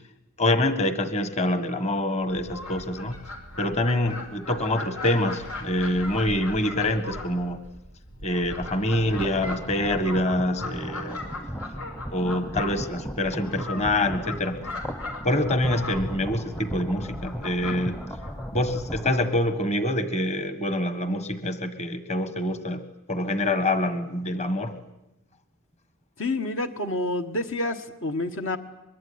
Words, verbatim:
Obviamente hay canciones que hablan del amor, de esas cosas, ¿no? Pero también tocan otros temas eh, muy, muy diferentes como eh, la familia, las pérdidas, eh, o tal vez la superación personal, etcétera. Por eso también es que me gusta este tipo de música. Eh, ¿Vos estás de acuerdo conmigo de que, bueno, la, la música esta que, que a vos te gusta, por lo general hablan del amor? Sí, mira, como decías o mencionabas,